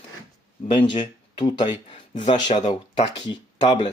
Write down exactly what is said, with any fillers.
będzie tutaj zasiadał taki tablet.